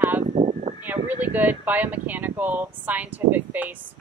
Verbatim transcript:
have, you know, really good biomechanical, scientific base